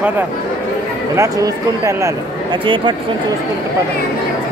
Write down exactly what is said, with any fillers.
పద ఇలా చూసుకుంటూ వెళ్ళాలి, ఆ చేపట్టుకొని చూసుకుంటూ పద.